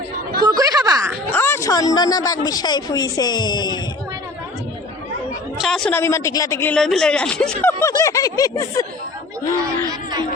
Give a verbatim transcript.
কুৰকুৰি খাবা অ চন্দনা বাক বিচাৰি ফুৰিছে চাচোন আমি ইমান টিকলা টিকলি লৈ পেলাই ৰাতি চাবলৈ আহিছোঁ